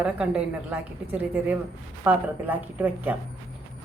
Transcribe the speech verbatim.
വേറെ കണ്ടെയ്നറിലാക്കിയിട്ട് ചെറിയ ചെറിയ പാത്രത്തിലാക്കിയിട്ട് വെക്കാം.